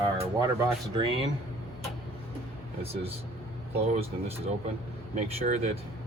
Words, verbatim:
Our water box drain, this is closed and this is open. Make sure that